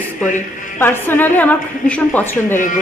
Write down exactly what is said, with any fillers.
করি। পার্সোনালি আমার ভীষণ পছন্দের এগুলো।